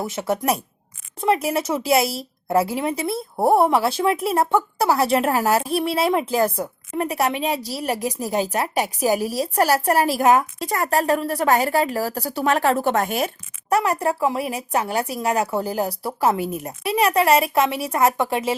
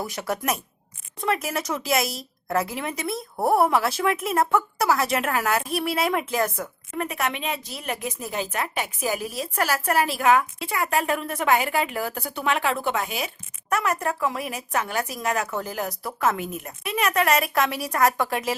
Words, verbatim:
जाऊ शकत नाही. म्हटली ना छोटी आई. रागिणी म्हणते मी हो मगाशी म्हटली ना फक्त महाजन राहणार. ही मी नाही म्हटले असं. म्हणते कामिनी आजी लगेच निघायचा, टॅक्सी आलेली आहे, चला चला निघा. तिच्या हाताला धरून जसं बाहेर काढलं तसं तुम्हाला काढू का बाहेर. आता मात्र कमळीने चांगलाच इंगा दाखवलेला असतो कामिनीला. तिने आता डायरेक्ट कामिनीचा हात पकडलेला